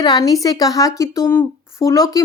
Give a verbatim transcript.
रानी से कहा कि तुम फूलों की